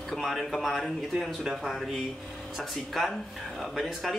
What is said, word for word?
kemarin-kemarin itu yang sudah Fahri saksikan, banyak sekali